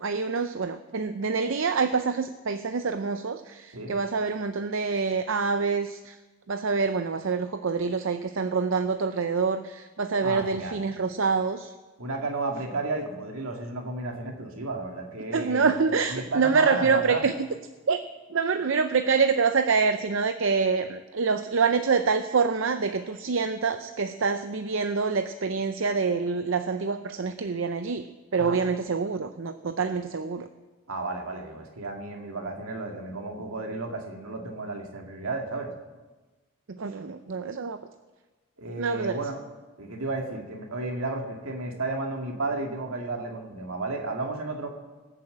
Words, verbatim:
hay unos, bueno, en, en el día hay pasajes, paisajes hermosos, mm. que vas a ver un montón de aves, vas a ver, bueno, vas a ver los cocodrilos ahí que están rondando a tu alrededor, vas a ver ah, delfines ya. rosados. Una canoa precaria y cocodrilos, es una combinación exclusiva, la verdad que... No, no me refiero a precaria, no me refiero a precaria que te vas a caer, sino de que los, lo han hecho de tal forma de que tú sientas que estás viviendo la experiencia de las antiguas personas que vivían allí, pero ah. obviamente seguro, no, totalmente seguro. Ah, vale, vale, digo, es que a mí en mis vacaciones lo de que me como cocodrilo casi no lo tengo en la lista de prioridades, ¿sabes? No, eso no va a pasar. Eh, no, pues bueno, ¿qué te iba a decir? Que, oye, Milagros, que me está llamando mi padre y tengo que ayudarle con un tema, ¿vale? ¿Hablamos en otro?